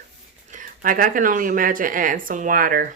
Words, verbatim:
Like, I can only imagine adding some water